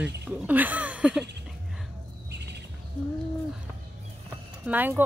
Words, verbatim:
Mango.